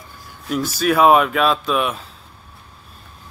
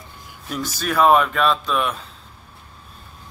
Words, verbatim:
You can see how I've got the